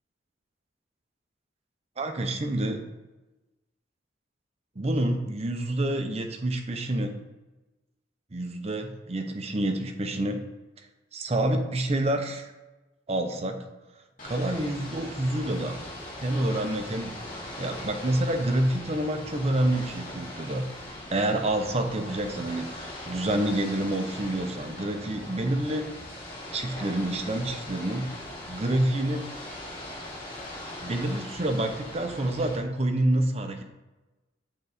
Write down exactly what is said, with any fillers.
Kanka şimdi bunun yüzde yetmiş beşini, yüzde yetmişini, yetmiş beşini sabit bir şeyler alsak, kalan yüzde otuzuyla da hem öğrenmek hem ya bak mesela grafiği tanımak çok önemli bir şey kriptoda. Eğer al sat yapacaksan hani düzenli gelirim olsun diyorsan grafiği belirli çiftlerin işlem çiftlerinin grafiğini belirli süre baktıktan sonra zaten coin'in nasıl hareket